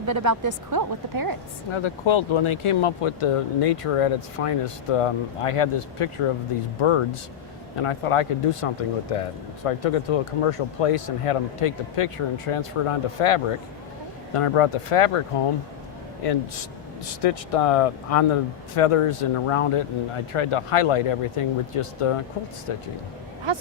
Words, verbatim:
A bit about this quilt with the parrots. Now the quilt, when they came up with the nature at its finest, um, I had this picture of these birds, and I thought I could do something with that. So I took it to a commercial place and had them take the picture and transfer it onto fabric. Then I brought the fabric home and st stitched uh, on the feathers and around it, and I tried to highlight everything with just uh, quilt stitching. That's